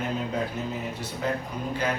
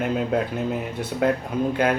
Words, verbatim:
में बैठने में, जैसे बैठ हम लोग क्या